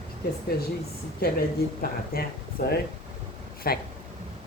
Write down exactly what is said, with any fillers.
Qu'est-ce que j'ai ici? Cavalier de panthère, tu sais. Fait